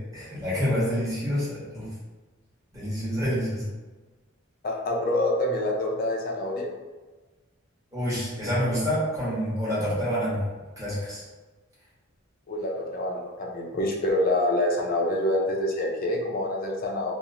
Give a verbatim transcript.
La crema es deliciosa. Uf, deliciosa, deliciosa. ¿Ha, ha probado también la torta de zanahoria? Uy, esa me gusta con, o la torta de banano, clásicas. Uy, la torta de banano también. Uy, pero la, la de zanahoria yo antes decía, ¿qué? ¿Cómo van a hacer zanahoria?